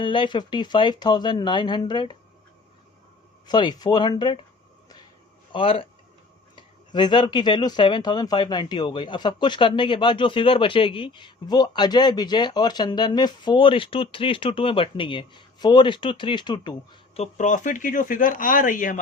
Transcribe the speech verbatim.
lakh fifty-five thousand nine hundred sorry four hundred और reserve की value seven thousand five ninety हो गई। अब सब कुछ करने के बाद जो फिगर बचेगी वो अजय, विजय और चंदन में फोर इस टू थ्री इस टू टू में बंटनी है, फोर इस टू थ्री इस टू टू। तो प्रॉफिट की जो फिगर आ रही है